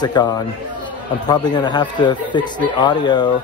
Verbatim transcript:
on. I'm probably gonna have to fix the audio